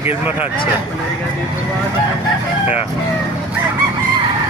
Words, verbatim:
Gizmo hat sie. Ja.